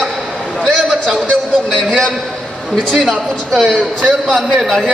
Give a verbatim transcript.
le ma chau deu bong nen hian mi china pu chairman ne na